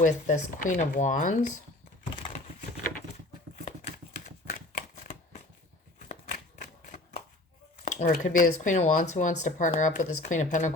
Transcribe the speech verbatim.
with this Queen of Wands. Or it could be this Queen of Wands who wants to partner up with this Queen of Pentacles.